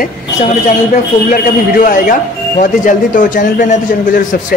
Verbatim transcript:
हमारे चैनल पे four wheeler का भी वीडियो आएगा बहुत ही जल्दी, तो चैनल पे नहीं तो चैनल को जरूर सब्सक्राइब